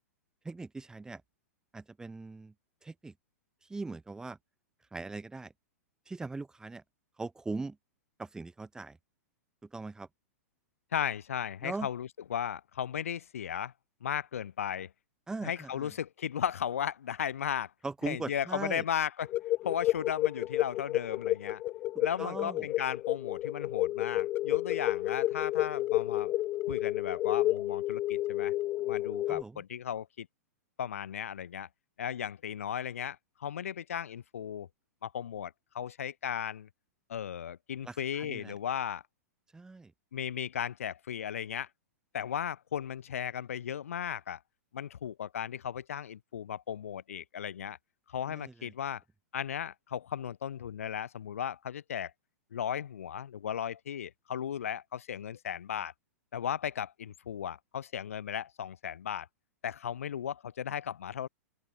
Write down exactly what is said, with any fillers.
เทคนิคที่ใช้เนี่ยอาจจะเป็นเทคนิคที่เหมือนกับว่าขายอะไรก็ได้ที่ทำให้ลูกค้าเนี่ยเขาคุ้มกับสิ่งที่เขาจ่ายถูกต้องไหมครับใช่ๆให้เนาะเขารู้สึกว่าเขาไม่ได้เสียมากเกินไปอาให้เขารู้สึกๆคิดว่าเขาอะได้มากๆเขาคุ้มแต่จริงๆอะเขากว่าใช่ไม่ได้มากก็เพราะว่าชุดอะมันอยู่ที่เราเท่าเดิมอะไรเงี้ยแล้วมันถูกต้องก็เป็นการโพรโมตที่มันโหดมากยกตัวอย่างนะถ้าถ้ามามาคุยกันในแบบว่ามุมมองธุรกิจใช่ไหมมาดูครับผมกับคนที่เขาคิดประมาณเนี้ยอะไรเงี้ยอาอย่างตีน้อยอะไรเงี้ยเขาไม่ได้ไปจ้าง Influ มาโพรโมตเขาใช้การเอ่อกินราฟรีคานี่แหละหรือว่า ใช่มีมีการแจกฟรีอะไรเงี้ยแต่ว่าคนมันแชร์กันไปเยอะมากอะมันถูกกว่าการที่เขาไปจ้าง Influ มาโพรโมตอีกอะไรเงี้ยเขาให้ใช่เลยครัมาคิดว่าบผมอันเนี้ยเขาคำนวณต้นทุนได้แล้วสมมุติว่าเขาจะแจกร้อยหัวหรือว่าร้อยที่เขารู้อยู่แล้วเขาเสียเงินแสนบาทแต่ว่าไปกับ Influ อะเขาเสียเงินไปแล้วสองแสนบาทแต่เขาไม่รู้ว่าเขาจะได้กลับมาเท่า